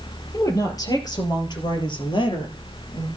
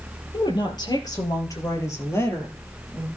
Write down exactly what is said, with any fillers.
It would not take so long to write his letter. And